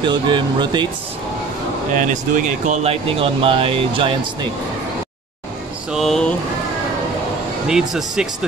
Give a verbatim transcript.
Pilgrim rotates and is doing a call lightning on my giant snake. So needs a six to